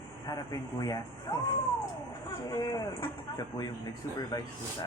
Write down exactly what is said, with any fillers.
Harapin kuya. Siya po yung nag-supervise po sa